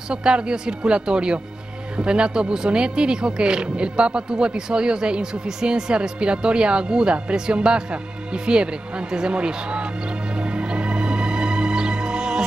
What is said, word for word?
cardiocirculatorio. Renato Bussonetti dijo que el Papa tuvo episodios de insuficiencia respiratoria aguda, presión baja y fiebre antes de morir.